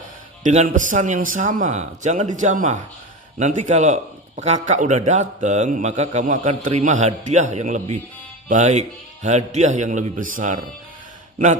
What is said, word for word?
dengan pesan yang sama, jangan dijamah. Nanti kalau kakak udah datang, maka kamu akan terima hadiah yang lebih baik, hadiah yang lebih besar. Nah,